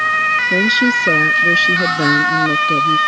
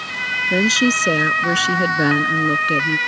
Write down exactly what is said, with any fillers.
Then she sat where she had been and looked at him